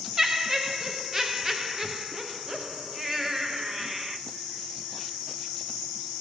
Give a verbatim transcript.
(no speech)